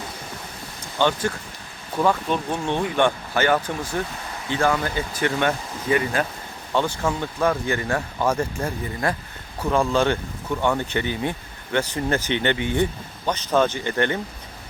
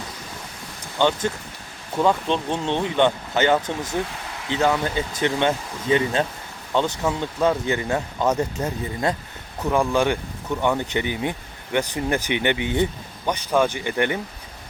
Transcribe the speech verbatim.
Artık kulak dolgunluğuyla hayatımızı idame ettirme yerine, alışkanlıklar yerine, adetler yerine kuralları, Kur'an-ı Kerim'i ve Sünnet-i Nebi'yi baş tacı edelim.